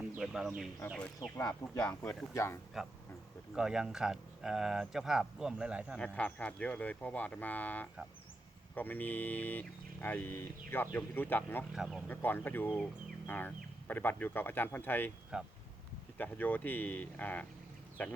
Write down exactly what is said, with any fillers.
เปิดบารมีเปิดโชคลาภทุกอย่างเปิดทุกอย่างครับก็ยังขาดเจ้าภาพร่วมหลายๆท่านขาดขาดเยอะเลยเพราะว่าจะมาก็ไม่มีไอ้ยอดโยมที่รู้จักเนาะเมื่อก่อนก็อยู่ปฏิบัติอยู่กับอาจารย์พรชัยที่จัตโยที่